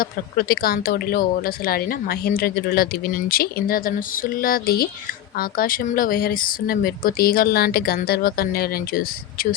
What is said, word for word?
ప్రకృతి కాంతోడిలో ఓలసలాడిన మహేంద్రగిరుల దివి నుంచి ఇంద్రధనుస్సుల్లా దిగి ఆకాశంలో విహరిస్తున్న మెరుపు తీగల్లాంటి గంధర్వ కన్యలను చూసి చూసి